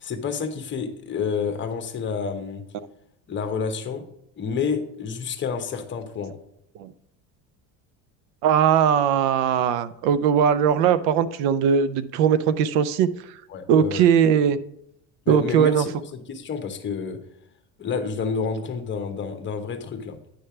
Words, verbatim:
C'est pas ça qui fait euh, avancer la, la relation, mais jusqu'à un certain point. Ah, ok, bon, alors là, par contre, tu viens de, de tout remettre en question aussi. Ouais, ouais, Ok, ouais. Mais, ok, mais ouais, non, merci pour faut. cette question parce que là, je viens de me rendre compte d'un d'un- d'un vrai truc là.